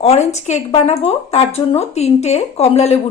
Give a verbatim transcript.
orange cake বানাবো, তার জন্য তিনটে কমলা লেবু